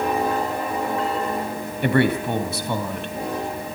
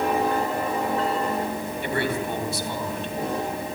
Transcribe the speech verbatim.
A brief pause followed.